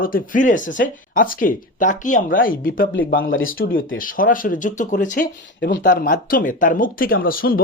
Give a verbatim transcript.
ভারতে ফিরে এসেছে আজকে তাকে আমরা এই রিপাবলিক বাংলার স্টুডিওতে সরাসরি যুক্ত করেছি এবং তার মাধ্যমে তার মুখ থেকে আমরা শুনবো